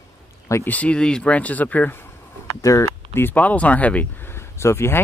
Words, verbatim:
Like you see these branches up here? They're, these bottles aren't heavy. So if you hang